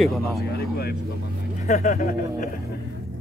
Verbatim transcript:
かな。